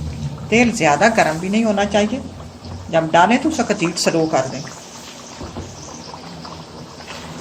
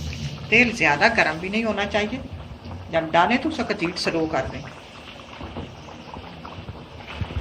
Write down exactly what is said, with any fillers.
तेल ज़्यादा गर्म भी नहीं होना चाहिए। जब डालें तो उसका कतीट स्लो कर दें।